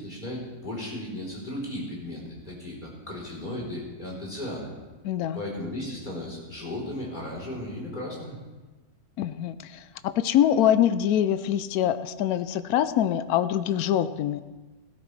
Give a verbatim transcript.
начинают больше виднеться другие пигменты, такие как каротиноиды и антоцианы. Да. Поэтому листья становятся желтыми, оранжевыми или красными. Мгм. А почему у одних деревьев листья становятся красными, а у других желтыми?